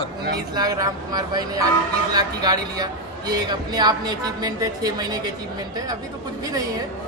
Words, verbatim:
उन्नीस लाख राम कुमार भाई ने आज बीस लाख की गाड़ी लिया, ये एक अपने आप में अचीवमेंट है, छह महीने के अचीवमेंट है, अभी तो कुछ भी नहीं है।